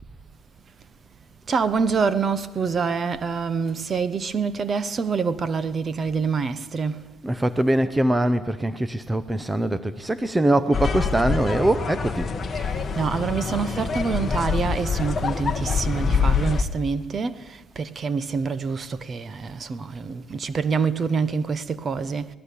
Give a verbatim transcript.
Ciao, buongiorno, scusa, eh, ehm, se hai dieci minuti adesso volevo parlare dei regali delle maestre. Hai fatto bene a chiamarmi perché anch'io ci stavo pensando, ho detto chissà chi se ne occupa quest'anno e oh, eccoti. No, allora mi sono offerta volontaria e sono contentissima di farlo onestamente perché mi sembra giusto che eh, insomma eh, ci prendiamo i turni anche in queste cose.